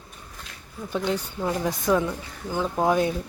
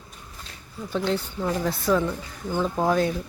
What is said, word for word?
അപ്പം ഗൈസ് നമ്മുടെ ബസ് വന്ന് നമ്മൾ പോവുകയാണ്.